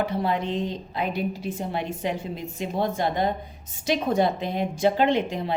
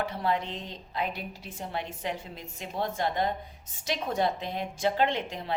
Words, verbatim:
हमारी आइडेंटिटी से, हमारी सेल्फ इमेज से बहुत ज़्यादा स्टिक हो जाते हैं, जकड़ लेते हैं हमारे